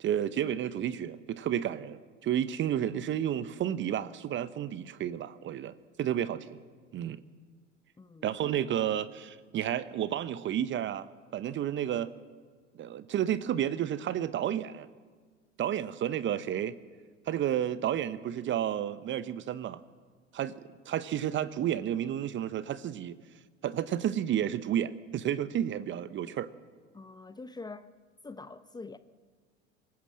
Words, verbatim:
这结尾那个主题曲就特别感人，就是一听就是那是用风笛吧，苏格兰风笛吹的吧，我觉得这特别好听。嗯，然后那个你还我帮你回忆一下啊，反正就是那个呃这个最特别的就是他这个导演，导演和那个谁，他这个导演不是叫梅尔吉布森嘛？他他其实他主演这个民族英雄的时候，他自己他他他他自己也是主演，所以说这点比较有趣儿。啊、就是自导自演。